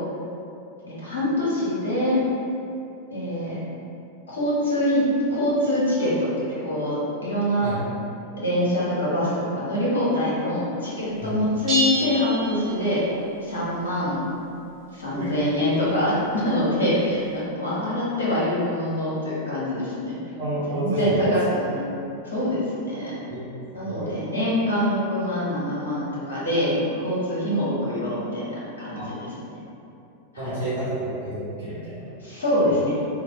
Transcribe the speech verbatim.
えっと、半年で、ええ、交通費交通チケットって言って、こう、いろんなはい。電車とかバスとか乗り放題のチケットはい。もついて、半年でさんまんさんぜんえんとかなので、あの、ま、払ってはいるもののという感じですね。あの、全然払ってない方がいいですね。高くない。そうですね。え、すごい。なので、年間ろくまん、ななまんとかで、ま、交通費も浮くよみたいな感あ。じですね。あの、はい。生活費も結構浮けるみたいな。そうですね。